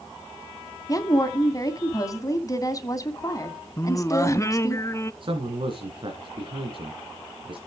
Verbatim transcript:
Young Wharton very composedly did as was required, and still used to Some of the worst effects behind him, as